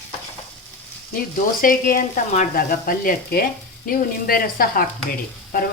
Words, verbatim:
ನೀವು ದೋಸೆಗೆ ಅಂತ ಮಾಡಿದಾಗ ಪಲ್ಯಕ್ಕೆ ನೀವು ನಿಂಬೆ ರಸ ಹಾಕಬೇಡಿ, ಪರವ